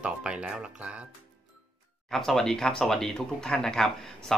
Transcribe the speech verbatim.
ต่อไปแล้วล่ะครับครับสวัสดีครับสวัสดีทุกๆท่านนะครับ